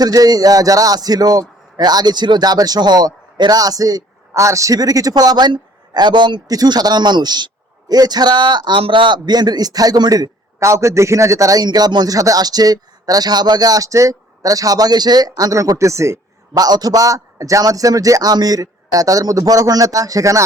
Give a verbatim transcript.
যে যারা আসছিল আগে ছিল জাবের সহ এরা আছে, আর শিবিরের কিছু ফলাফল এবং কিছু সাধারণ মানুষ। এছাড়া আমরা বিএনপির স্থায়ী কমিটির কাউকে দেখি না যে তারা ইনকিলাব মঞ্চের সাথে আসছে, তারা শাহবাগে আসছে, তারা শাহবাগে এসে আন্দোলন করতেছে, বা অথবা জামাত ইসলামের যে আমির তাদের মধ্যে বড় কোনো নেতা সেখানে